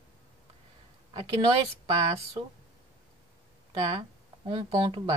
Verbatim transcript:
aqui no espaço, tá? Um ponto baixo.